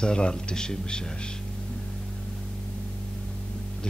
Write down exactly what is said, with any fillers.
על תשעים ושש.